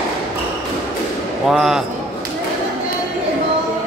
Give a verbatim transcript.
와.